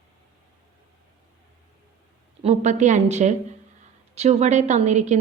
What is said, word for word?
മുപ്പത്തി അഞ്ച് ചുവടെ തന്നിരിക്കുന്ന